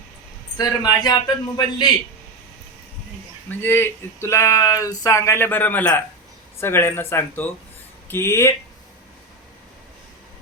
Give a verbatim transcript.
तर माझ्या हातात मोबाईल दे, म्हणजे तुला सांगायला बरं, मला सगळ्यांना सांगतो की